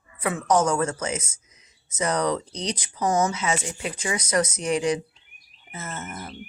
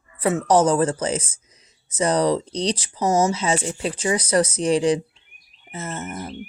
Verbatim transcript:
from all over the place. So each poem has a picture associated um,